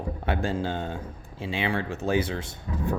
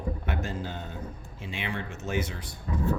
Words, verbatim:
I've been uh, enamored with lasers for